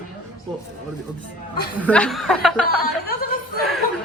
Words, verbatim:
어, 어디 어디 있어? 아, 가져갔어.